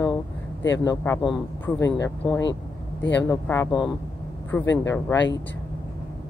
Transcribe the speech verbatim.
They have no problem proving their point. They have no problem proving they're right.